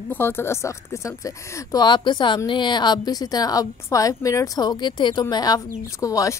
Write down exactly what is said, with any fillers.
बहुत ज़्यादा सख्त किस्म से। तो आपके सामने है, आप भी इसी तरह। अब फाइव मिनट्स हो गए थे तो मैं आप इसको वॉश